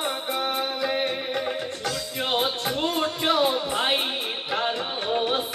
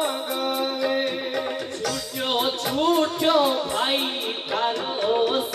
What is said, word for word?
छूट्यो छूट्यो भाई तारो